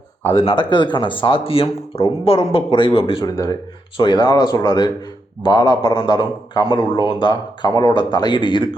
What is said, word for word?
அது நடக்கிறதுக்கான சாத்தியம் ரொம்ப ரொம்ப குறைவு அப்படி சொல்லியிருந்தார். ஸோ எதனால் சொல்கிறாரு, பாலா படம் இருந்தாலும் கமல் உள்ள வந்தால் கமலோட தலையீடு இருக்கு